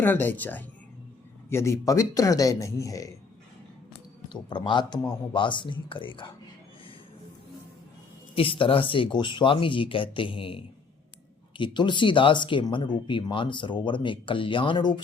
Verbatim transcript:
हृदय चाहिए। यदि पवित्र हृदय नहीं है तो परमात्मा हो वास नहीं करेगा। इस तरह से गोस्वामी जी कहते हैं कि तुलसीदास के मन रूपी मानसरोवर में कल्याण रूप